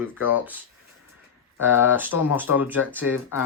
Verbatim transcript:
We've got uh, Storm Hostile Objective